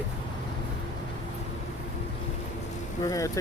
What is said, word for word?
We're going to take